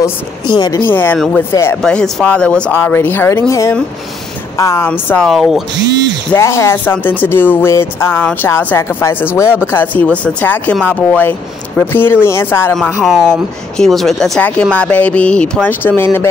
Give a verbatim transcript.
hand in hand with that, but his father was already hurting him. Um, so that has something to do with um, child sacrifice as well, because he was attacking my boy repeatedly inside of my home. He was attacking my baby. He punched him in the back.